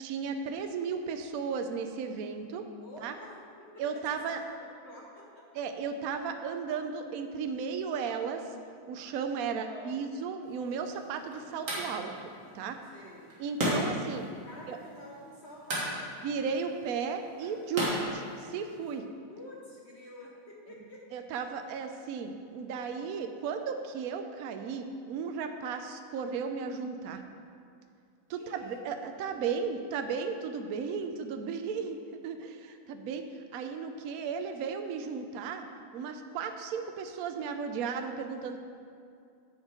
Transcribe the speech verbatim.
tinha três mil pessoas nesse evento, tá? Eu tava, é, eu tava andando entre meio elas, o chão era liso e o meu sapato de salto alto, tá? Então, assim, eu virei o pé e junto, se fui. Eu tava, é assim, daí, quando que eu caí, um rapaz correu me ajuntar. Tu tá, tá bem? Tá bem? Tudo bem? Tudo bem? Tá bem? Aí no que ele veio me juntar, umas quatro, cinco pessoas me arrodearam perguntando: